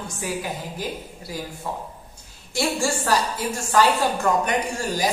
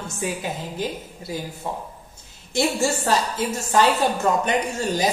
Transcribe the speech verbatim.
इसे कहेंगे rainfall. If this if the size of droplet is less